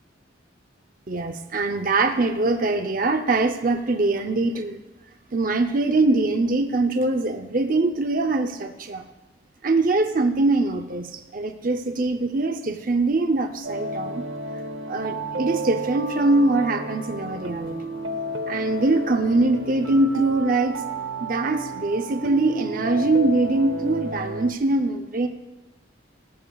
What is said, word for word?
Yes, and that network idea ties back to D and D too. The mind flayer in D and D controls everything through a high structure. And here's something I noticed. Electricity behaves differently in the upside down. Uh, it is different from what happens in our reality. And we're communicating through lights. That's basically energy bleeding through a dimensional membrane.